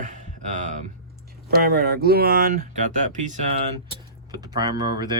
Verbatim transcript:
Um, primer and our glue on, got that piece on, put the primer over there.